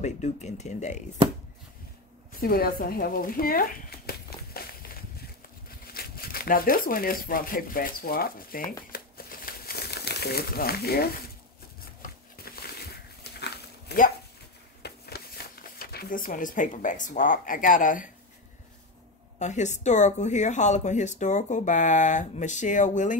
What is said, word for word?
Big Duke in ten days. See what else I have over here. Now this one is from Paperback Swap, I think. There's it on here. Yep. This one is Paperback Swap. I got a a historical here, Harlequin Historical by Michelle Willing.